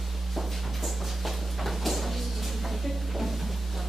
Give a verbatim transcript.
(no speech)